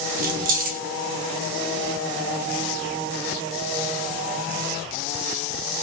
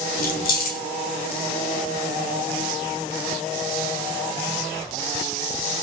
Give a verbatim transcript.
(no speech)